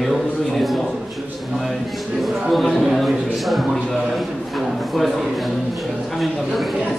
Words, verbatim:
개혁으로 인해서 정말 축구를 하는 영화들이 머리가 풀할 수 있다는 사명감이